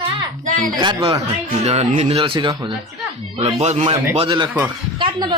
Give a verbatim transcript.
काट बाबा निजल सिक बजेला खो